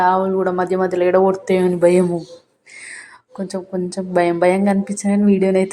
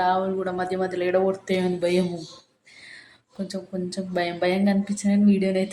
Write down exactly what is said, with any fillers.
ఆవులు కూడా మధ్య మధ్యలో ఎడగొడతాయని భయము, కొంచెం కొంచెం భయం భయంగా అనిపించిన వీడియోనైతే